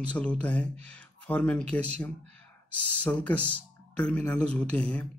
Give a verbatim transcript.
होता है। फॉर्मेन calcium sulcus terminals होते हैं।